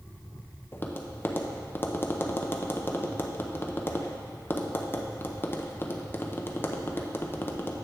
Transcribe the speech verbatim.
(no speech)